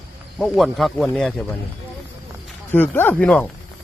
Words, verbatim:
มาอ้วนคักอ้วนแน่เท่าบัดนี้ถึกเด้อพี่น้อง